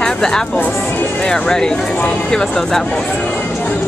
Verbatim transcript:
I have the apples. They are ready. Give us those apples.